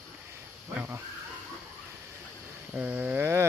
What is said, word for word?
เออ